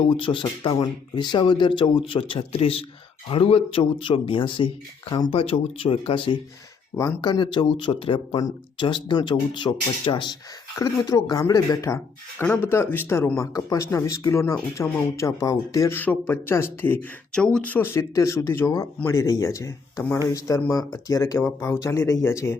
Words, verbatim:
ચૌદસો સત્તાવન, વિસાવદર ચૌદસો છત્રીસ, હળવદ ચૌદસો બ્યાસી, ખાંભા ચૌદસો એકાસી, વાંકાનેર ચૌદસો ત્રેપન, જસદણ ચૌદસો પચાસ। ખેડૂત મિત્રો, ગામડે બેઠા ઘણા બધા વિસ્તારોમાં કપાસના વીસ કિલોના ઊંચામાં ઊંચા ભાવ તેરસો પચાસથી ચૌદસો સિત્તેર સુધી જોવા મળી રહ્યા છે। તમારા વિસ્તારમાં અત્યારે કેવા ભાવ ચાલી રહ્યા છે